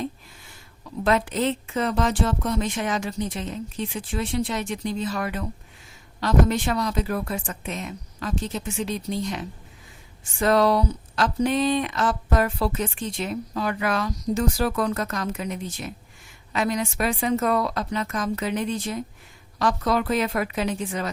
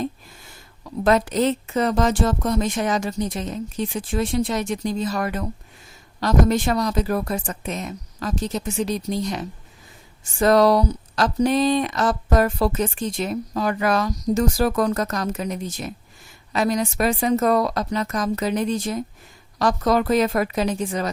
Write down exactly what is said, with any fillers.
But एक बात जो आपको हमेशा याद रखनी चाहिए कि सिचुएशन चाहे जितनी भी हार्ड हो, आप हमेशा वहाँ पे ग्रो कर सकते हैं, आपकी कैपेसिटी इतनी है। सो so, अपने आप पर फोकस कीजिए और दूसरों को उनका काम करने दीजिए। आई मीन इस पर्सन को अपना काम करने दीजिए, आपको और कोई एफर्ट करने की ज़रूरत